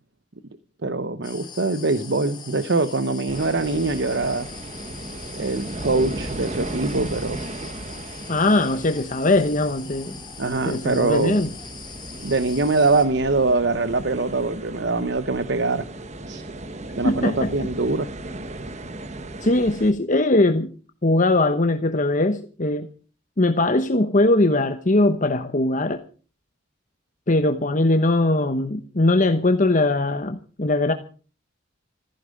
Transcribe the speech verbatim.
pero me gusta el béisbol. De hecho, cuando mi hijo era niño, yo era el coach de su equipo, pero... Ah, o sea que sabes, digamos. Te, Ajá, te pero bien. De niño me daba miedo agarrar la pelota porque me daba miedo que me pegara. Que la pelota es bien dura. Sí, sí, sí. He jugado alguna que otra vez. Eh, me parece un juego divertido para jugar, pero ponele, no, no le encuentro la, la gracia.